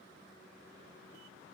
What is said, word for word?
(no speech)